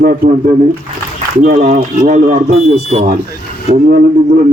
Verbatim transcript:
ఇవాళ వాళ్ళు అర్థం చేసుకోవాలి. ఎందువల్ల ఇందులో